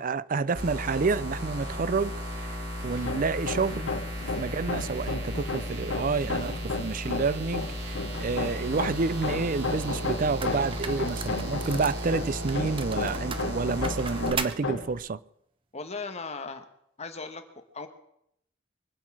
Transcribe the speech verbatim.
أهدافنا الحالية إن إحنا نتخرج ونلاقي شغل في مجالنا، سواء أنت تدخل في الاي اي، أنا أدخل في الماشين ليرنينج. آه، الواحد يبني إيه البيزنس بتاعه بعد إيه، مثلا ممكن بعد ثلاث سنين، ولا أنت ولا مثلا لما تيجي الفرصة. والله انا عايز اقول لك أو